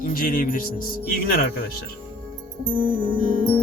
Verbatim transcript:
inceleyebilirsiniz. İyi günler arkadaşlar.